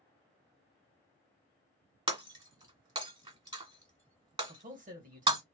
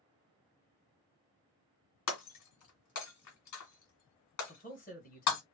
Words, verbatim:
Control cell of the utility.